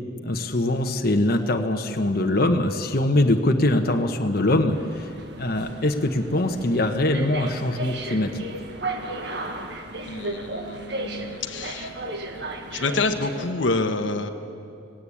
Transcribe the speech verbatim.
Souvent, c'est l'intervention de l'homme. Si on met de côté l'intervention de l'homme, heu, est-ce que tu penses qu'il y a réellement un changement climatique? Je m'intéresse beaucoup, heu